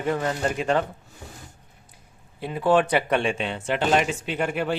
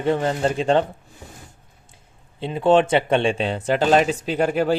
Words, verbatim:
अंदर की तरफ इनको और चेक कर लेते हैं। सैटेलाइट स्पीकर के भाई